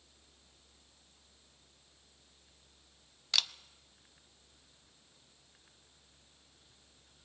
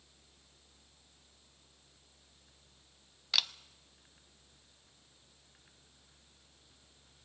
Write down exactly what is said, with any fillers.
(no speech)